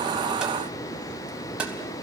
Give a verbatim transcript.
(no speech)